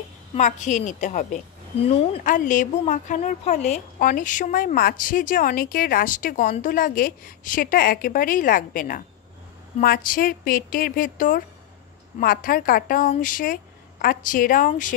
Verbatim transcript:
মাখিয়ে নিতে হবে। নুন আর লেবু মাখানোর ফলে অনেক সময় মাছে যে অনেকের রাষ্ট্রে গন্ধ লাগে সেটা একেবারেই লাগবে না। মাছের পেটের ভেতর, মাথার কাটা অংশে আর চেরা অংশে